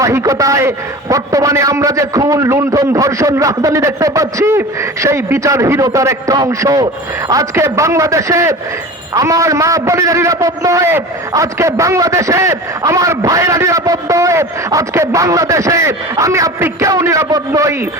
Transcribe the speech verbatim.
ধারাবাহিকতায় বর্তমানে আমরা যে খুন, লুণ্ঠন, ধর্ষণ, রাজধানী দেখতে পাচ্ছি, সেই বিচারহীনতার একটা অংশ। আজকে বাংলাদেশে আমার মা বোনেরা নিরাপদ নয়, আজকে বাংলাদেশে আমার ভাইরা নিরাপদ নয়, আজকে বাংলাদেশে আমি আপনি কেউ নিরাপদ নই।